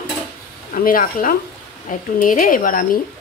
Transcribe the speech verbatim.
আমি রাখলাম, একটু নেড়ে এবার আমি